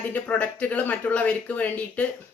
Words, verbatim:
അതിൻ്റെ പ്രൊഡക്റ്റുകൾ മറ്റുള്ളവർക്ക് വേണ്ടിയിട്ട്